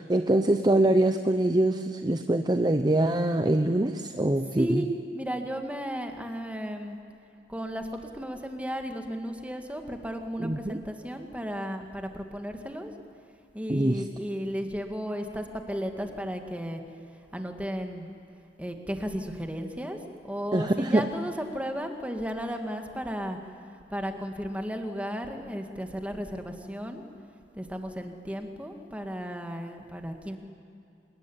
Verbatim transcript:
Entonces, ¿tú hablarías con ellos, les cuentas la idea el lunes o qué día? Sí, mira, yo me, em, con las fotos que me vas a enviar y los menús y eso, preparo como una Ujú. presentación para, para proponérselos y, Listo. y les llevo estas papeletas para que anoten eh, quejas y sugerencias. O si ya todos aprueban, pues ya nada más para, para confirmarle al lugar, este, hacer la reservación. Estamos en tiempo para, para quince